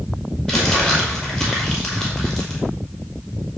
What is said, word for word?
(no speech)